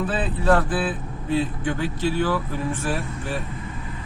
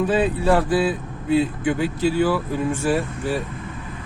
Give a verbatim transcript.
Ve ileride bir göbek geliyor önümüze ve